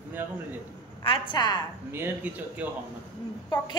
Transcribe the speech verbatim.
আমি এখন রিলেটিভ। আচ্ছা, মেয়ের কিছু কেউ হন না পক্ষে